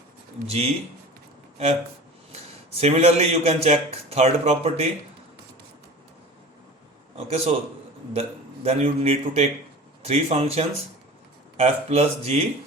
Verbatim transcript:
G, F. Similarly, you can check third property. Okay, so the, then you need to take three functions, f plus g